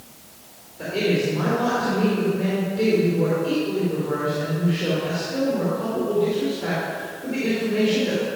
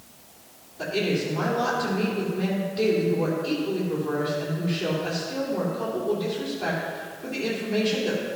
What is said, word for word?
But it is my lot to meet with men daily who are equally perverse and who show a still more culpable disrespect for the information that